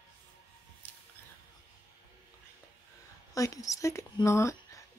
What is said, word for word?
Like, it's like not